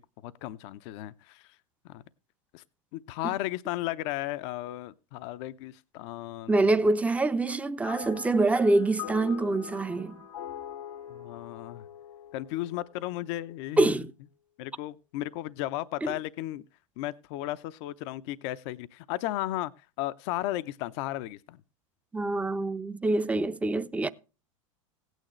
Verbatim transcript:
बहुत कम चांसेस हैं। अ, थार रेगिस्तान लग रहा है, अ, थार रेगिस्तान। मैंने पूछा है विश्व का सबसे बड़ा रेगिस्तान कौन सा है। कंफ्यूज मत करो मुझे। मेरे को मेरे को जवाब पता है, लेकिन मैं थोड़ा सा सोच रहा हूँ कि कैसा ही। अच्छा, हाँ हाँ, अ, सहारा रेगिस्तान, सहारा रेगिस्तान। हाँ, सही है, सही है, सही है, सही है।